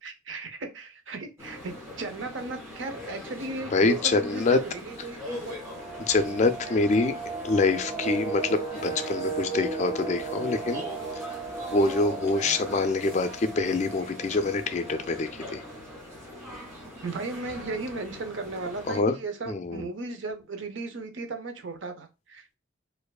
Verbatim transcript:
भाई जन्नत अन्नत खैर एक्चुअली भाई वो सब चीजें क्या जन्नत होगी कि जन्नत मेरी लाइफ की, मतलब बचपन में कुछ देखा हो तो देखा हो, लेकिन वो जो होश संभालने के बाद की पहली मूवी थी जो मैंने थिएटर में देखी थी। भाई मैं यही मेंशन करने वाला था और कि ये सब हम्म, मूवीज जब रिलीज हुई थी तब मैं छोटा था।